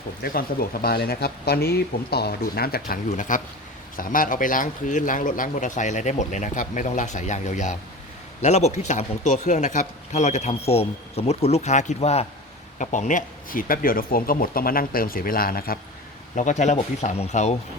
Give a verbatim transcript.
ผมได้ความสะดวกสบายเลยนะครับตอนนี้ผมต่อดูดน้ำจากถังอยู่นะครับสามารถเอาไปล้างพื้นล้างรถล้างมอเตอร์ไซค์อะไรได้หมดเลยนะครับไม่ต้องลากสายยางยาวๆและระบบที่สามของตัวเครื่องนะครับถ้าเราจะทำโฟมสมมุติคุณลูกค้าคิดว่ากระป๋องเนี้ยฉีดแป๊บเดียวเดี๋ยวโฟมก็หมดต้องมานั่งเติมเสียเวลานะครับเราก็ใช้ระบบที่สามของเขา